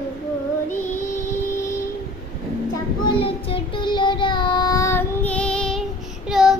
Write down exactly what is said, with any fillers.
chapel চটুল রঙে